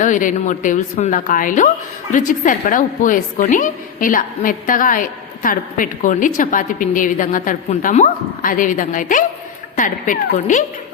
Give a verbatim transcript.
రెండు మూడు table spoon దాకా ఆయిల్, రుచికి సరిపడా ఉప్పు వేసుకొని ఇలా మెత్తగా తడుపు పెట్టుకోండి. చపాతీ పిండి ఏ విధంగా తడుపుకుంటామో అదే విధంగా అయితే తడుపు పెట్టుకోండి.